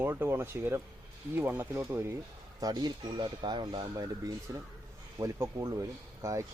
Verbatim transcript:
മുകളിലോട്ട് പോകുന്ന ശിഖരം ഈ വണ്ണത്തിലോട്ട് വരികയും തടിയിൽ കൂടുതലായിട്ട് കായ ഉണ്ടാകുമ്പോൾ അതിൻ്റെ ബീൻസിന് വലിപ്പക്കൂടുതൽ വരും, കായ്ക്ക്